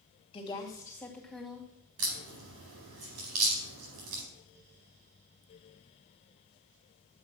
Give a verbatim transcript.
De Guest, said the colonel.